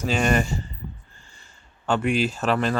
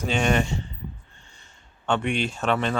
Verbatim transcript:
aby ramena